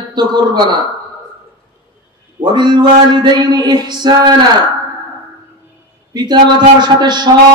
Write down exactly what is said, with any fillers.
করবে না। ওয়াবিল ওয়ালিদাইনি ইহসানা, পিতা মাতার সাথে